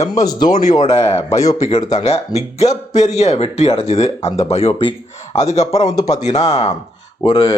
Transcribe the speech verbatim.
M S தோனியோட biopic எடுத்தாங்க, மிகப்பெரிய வெற்றி அடைஞ்சிது அந்த பயோபிக். அதுக்கப்புறம் வந்து பார்த்திங்கன்னா ஒரு